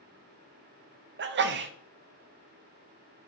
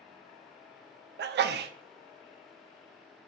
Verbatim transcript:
Ay!